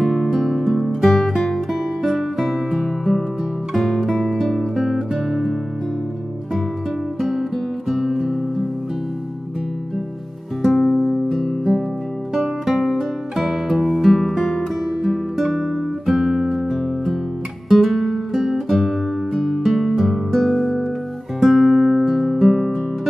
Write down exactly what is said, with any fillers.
(no speech)